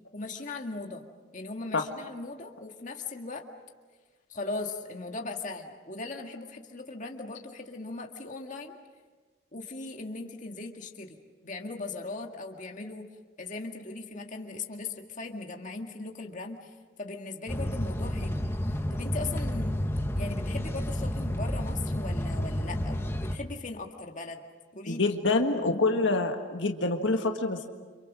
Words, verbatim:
وماشيين على الموضة، يعني هم ماشيين على صح. الموضة وفي نفس الوقت خلاص الموضوع بقى سهل. وده اللي انا بحبه في حته اللوكال براند برضو، في حته ان هم في اونلاين وفي ان انت تنزلي تشتري، بيعملوا بازارات او بيعملوا زي ما انت بتقولي في مكان اسمه ديستريكت خمسة مجمعين فيه اللوكال براند. فبالنسبه لي برضو الموضوع حلو. طب انت اصلا يعني بتحبي برضو الشغل بره مصر ولا ولا لا؟ بتحبي فين اكتر بلد؟ قولي لي. جدا وكل جدا وكل فترة بس